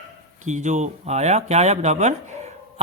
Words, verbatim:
की जो आया क्या आया बराबर